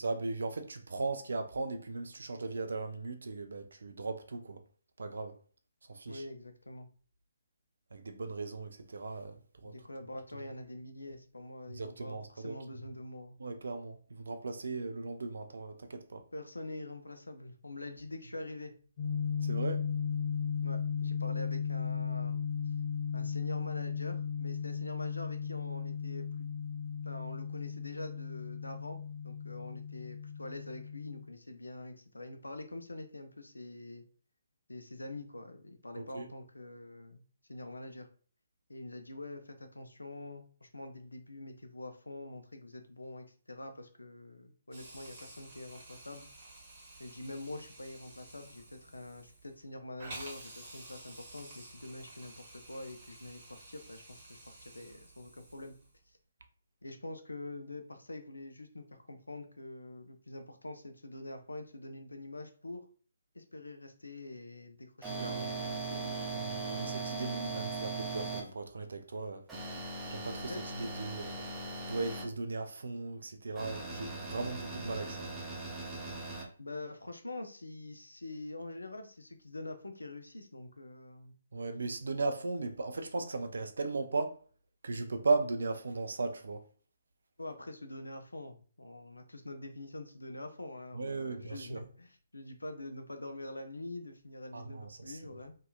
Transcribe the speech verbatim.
Ça, mais en fait, tu prends ce qu'il y a à prendre, et puis même si tu changes d'avis à la dernière minute, et, bah, tu drops tout, quoi. Pas grave, on s'en Oui, fiche. exactement. Avec des bonnes raisons, et cetera. euh, droit- Des collaborateurs, il y en a des milliers, c'est pas moi, ils n'ont pas Exactement, c'est pas moi forcément qui. besoin de moi. Ouais, clairement. Ils vont te remplacer euh, le lendemain, t'in- t'inquiète pas. Personne n'est irremplaçable. On me l'a dit dès que je suis arrivé. C'est vrai? Ouais, j'ai parlé avec un, un senior manager, mais c'était un senior manager avec qui on était plus, enfin, on le connaissait déjà de d'avant, donc euh, on était plutôt à l'aise avec lui, il nous connaissait bien, et cetera. Il nous parlait comme si on était un peu ses, ses, ses amis, quoi. Il parlait pas Ok. en tant que senior manager. Et il nous a dit, ouais, faites attention, franchement, dès le début, mettez-vous à fond, montrez que vous êtes bon, et cetera. Parce que honnêtement, il n'y a personne qui est irremplaçable. Et il dit, même moi, je suis pas irremplaçable, j'ai peut-être un, je suis peut-être senior manager, j'ai peut-être une place importante, mais si demain je fais n'importe quoi et que je mérite de partir, ben, je pense que je partirai sans aucun problème. Et je pense que de- par ça, il voulait juste nous faire comprendre que le plus important, c'est de se donner à fond et de se donner une bonne image pour espérer rester et décrocher des grands postes. Cette idée m'a fait un peu peur, pour pour être honnête avec toi. euh, J'aime pas trop cette idée de. euh, Ouais, il faut se donner à fond, et cetera. J'ai vraiment beaucoup de mal avec ça. Ben, franchement, si, c'est, en général, c'est ceux qui se donnent à fond qui réussissent. Donc, euh, Ouais, mais se donner à fond, mais pas. En fait, je pense que ça m'intéresse tellement pas que je peux pas me donner à fond dans ça, tu vois. ouais, après, se donner à fond. On a tous notre définition de se donner à fond, hein. Ouais, ouais, ouais, On- bien je, sûr. je dis pas de ne pas dormir la nuit, de finir à Ah non, dix-neuf heures ça tous les c'est. jours, hein.